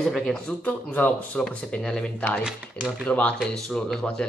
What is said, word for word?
perché innanzitutto usavo solo queste penne elementari e non ho più trovato, solo lo trovate